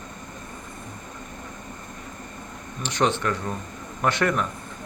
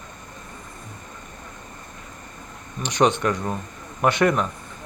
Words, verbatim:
Ну що скажу, машина